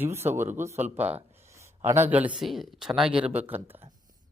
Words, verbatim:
ದಿವಸವರೆಗೂ ಸ್ವಲ್ಪ ಹಣ ಗಳಿಸಿ ಚೆನ್ನಾಗಿರಬೇಕಂತ.